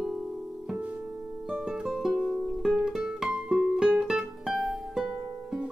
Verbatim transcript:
(no speech)